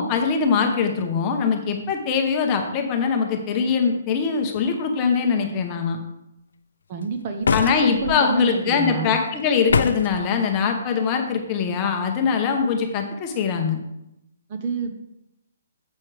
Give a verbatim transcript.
அதுலேருந்து மார்க் எடுத்துருவோம். நமக்கு எப்ப தேவையோ அத அப்ளை பண்ண நமக்கு தெரியும் தெரிய சொல்லிக் குடுக்கலன்னே நெனைக்கிறேன் நானா. கண்டிப்பா. இது ஆனா, இப்ப எப்படி பண்ணாங்க அவங்களுக்கு அந்த தெரியுமா? பிராக்டிகல் இருக்கிறதுனால, அந்த நாற்பது மார்க் இருக்கு இல்லையா? அதனால அவங்க கொஞ்சம் கத்துக்க செய்றாங்க. அது